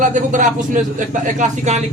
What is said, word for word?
देखो अगर आप उसमें एक, एक ऐसी कहानी